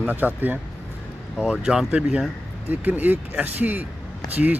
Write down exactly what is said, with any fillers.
जानना चाहते हैं और जानते भी हैं, लेकिन एक ऐसी चीज़